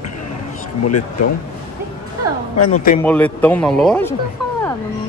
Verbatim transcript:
Acho que moletom. Então. Mas não tem moletom na loja? Tô falando.